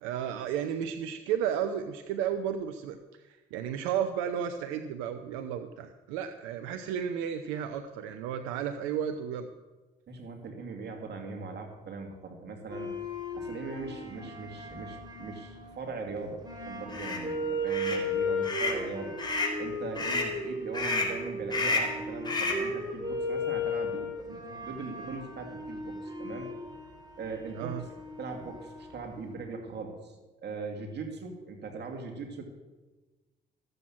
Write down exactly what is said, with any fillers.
آه يعني مش مش كده قوي، مش كده قوي برضه، بس بقى يعني مش هقف بقى اللي هو استعد بقى ويلا وبتاع، لا. آه، بحس الام ام اي فيها اكتر، يعني اللي هو تعالى في اي وقت ويلا. ماشي، ما هو انت الام ام اي عباره عن ايه؟ ما العاب قتاليه مختلطه مثلا. اصل الام ام اي مش مش مش مش مش فرع رياضه، عشان برضه يعني تبقى فاهم النقطه دي، هو مش فرع رياضه. انت الام ام اي هو دايما بيلاقي العاب قتاليه مختلطه. انت كيك بوكس مثلا هتلعب ضد الرولز بتاعت الكيك بوكس، تمام. آه البوكس اه. تلعب بوكس، مش تلعب بايد برجلك خالص. آه جيجيتسو انت هتلعب جيجيتسو